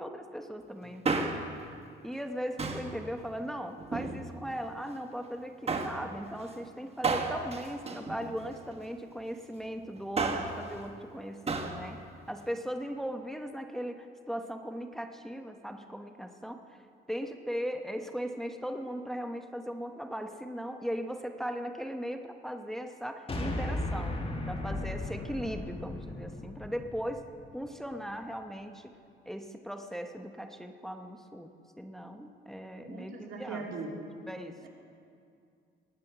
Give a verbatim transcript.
outras pessoas também. E às vezes você entendeu, fala, não, faz isso com ela, ah não, pode fazer aquilo, sabe? Então assim, a gente tem que fazer também esse trabalho antes também de conhecimento do outro, de fazer o outro de conhecer, né? As pessoas envolvidas naquela situação comunicativa, sabe, de comunicação, tem de ter esse conhecimento de todo mundo para realmente fazer um bom trabalho, senão, e aí você está ali naquele meio para fazer essa interação, para fazer esse equilíbrio, vamos dizer assim, para depois funcionar realmente esse processo educativo com o aluno surdo, senão é meio que viável, se tiver isso.